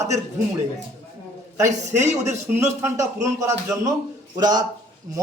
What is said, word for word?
তাদের ঘুম উড়ে গেছে। তাই সেই ওদের শূন্যস্থানটা পূরণ করার জন্য ওরা